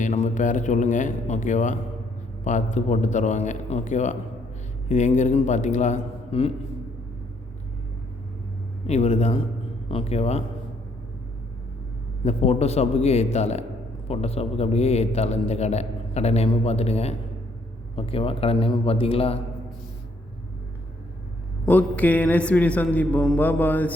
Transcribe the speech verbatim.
நம்ம பேரை சொல்லுங்கள், ஓகேவா? பார்த்து போட்டு தருவாங்க, ஓகேவா? இது எங்கே இருக்குதுன்னு பார்த்தீங்களா? ம் இவர் தான், ஓகேவா? இந்த ஃபோட்டோஷாப்புக்கு ஏற்றால ஃபோட்டோஷாப்புக்கு அப்படியே ஏற்றால இந்த கடை கடை நேமு பார்த்துடுங்க, ஓகேவா? கடை நேமு பார்த்தீங்களா? ஓகே, நெக்ஸ்ட் வீடியோ சந்திப்போம். பாய்.